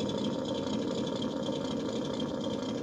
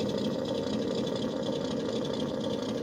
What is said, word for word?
(no speech)